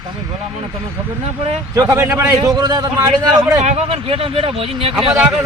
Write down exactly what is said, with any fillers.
તમે ભલા મને તમે ખબર ના પડે જો ખબર ના પડે છોકરો તો મારી ના પડે આગો કન બેટા બેટા ભોજી નીકળ્યા